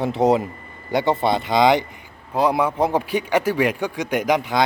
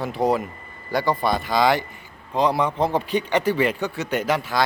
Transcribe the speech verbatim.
คอนโทรลแล้วก็ฝาท้ายพอมาพร้อมกับคิกแอคทีเวทก็คือเตะด้านท้าย